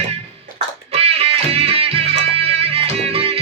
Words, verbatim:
(no speech)